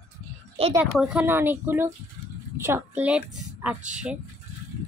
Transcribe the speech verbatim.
এই দেখো এখানে অনেকগুলো চকলেটস আছে।